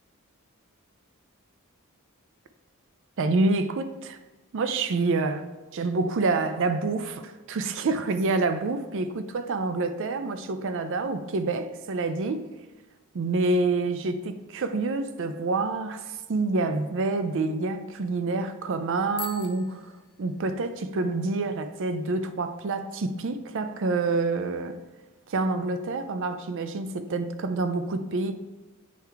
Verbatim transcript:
Salut, écoute, moi je suis, euh, j'aime beaucoup la, la bouffe, tout ce qui est relié à la bouffe. Puis écoute, toi tu es en Angleterre, moi je suis au Canada, au Québec, cela dit. Mais j'étais curieuse de voir s'il y avait des liens culinaires communs ou, ou peut-être tu peux me dire, tu sais, deux, trois plats typiques là, que, qu'il y a en Angleterre. Remarque, j'imagine c'est peut-être comme dans beaucoup de pays.